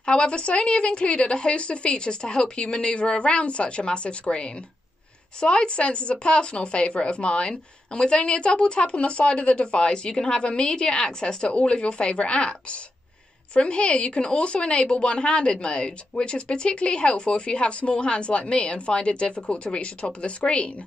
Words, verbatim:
However, Sony have included a host of features to help you manoeuvre around such a massive screen. Slide Sense is a personal favourite of mine, and with only a double tap on the side of the device, you can have immediate access to all of your favourite apps. From here, you can also enable one-handed mode, which is particularly helpful if you have small hands like me and find it difficult to reach the top of the screen.